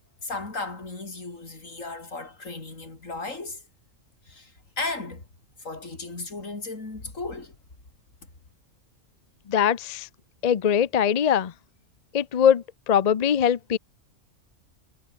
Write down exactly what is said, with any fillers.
Some companies use V R for training employees and for teaching students in school. That's a great idea. It would probably help people.